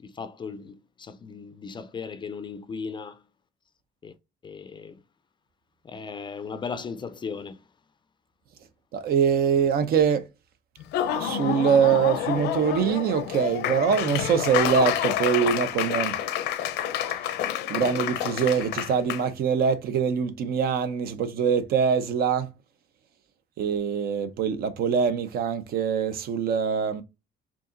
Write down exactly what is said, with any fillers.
il fatto di sapere che non inquina e, e, è una bella sensazione. E anche sul, sui motorini, ok, però non so se hai letto poi, no, con grande diffusione che ci sta di macchine elettriche negli ultimi anni, soprattutto delle Tesla, e poi la polemica anche sul